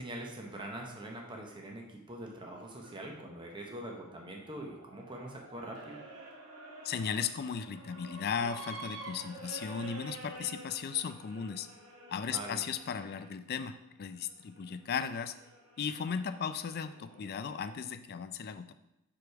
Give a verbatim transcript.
Señales tempranas suelen aparecer en equipos del trabajo social cuando hay riesgo de agotamiento y cómo podemos actuar rápido. Señales como irritabilidad, falta de concentración y menos participación son comunes. Abre Vale. espacios para hablar del tema, redistribuye cargas y fomenta pausas de autocuidado antes de que avance el agotamiento.